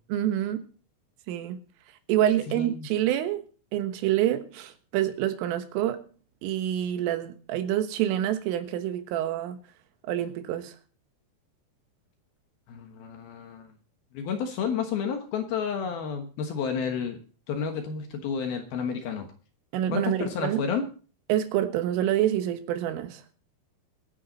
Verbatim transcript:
Ujú, sí. Igual en Sí. Chile, en Chile, pues los conozco y las hay dos chilenas que ya han clasificado a olímpicos. Ah, ¿y cuántos son, más o menos? ¿Cuántas, no sé, pues, en el torneo que tú fuiste tú en el Panamericano? En el ¿Cuántas personas Panamericano fueron? es corto, son solo dieciséis personas.